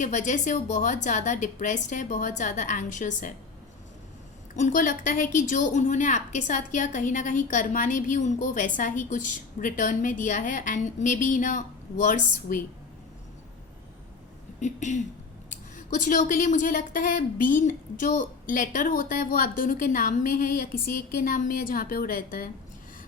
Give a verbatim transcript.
की वजह से वो बहुत ज़्यादा डिप्रेस्ड है, बहुत ज़्यादा एंग्शियस है। उनको लगता है कि जो उन्होंने आपके साथ किया कहीं ना कहीं कर्मा ने भी उनको वैसा ही कुछ रिटर्न में दिया है, and may be in a verse वे। कुछ लोगों के लिए मुझे लगता है बीन जो लेटर होता है वो आप दोनों के नाम में है या किसी एक के नाम में है जहाँ पे वो रहता है।